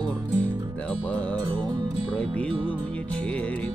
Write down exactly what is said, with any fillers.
Топором пробил мне череп.